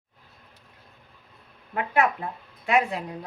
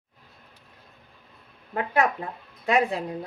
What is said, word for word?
मट्टा आपला तयार झालेला